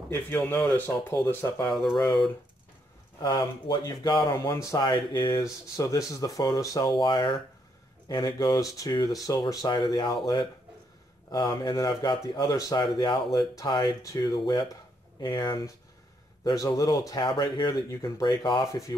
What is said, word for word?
if you'll notice, I'll pull this up out of the road. Um, what you've got on one side is, so this is the photocell wire, and it goes to the silver side of the outlet. Um, and then I've got the other side of the outlet tied to the whip, and there's a little tab right here that you can break off if you